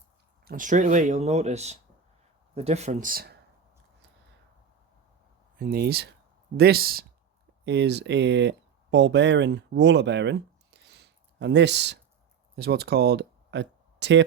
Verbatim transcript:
And straight away you'll notice the difference in these. This is a ball bearing, roller bearing, and this is what's called a taper